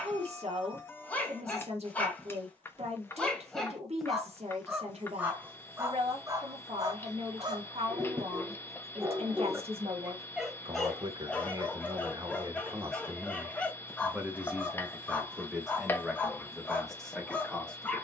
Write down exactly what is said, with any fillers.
suppose so, said Missus Spencer thoughtfully, but I don't think it will be necessary to send her back. Marilla, from afar, had noted him prowling along and guessed his motive. A lot liquor, many of them well outweigh the cost, and none. But a diseased appetite forbids any reckoning of the vast psychic cost.